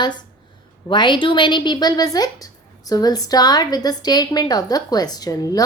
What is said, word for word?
Why do many people visit? So we'll start with the statement of the question.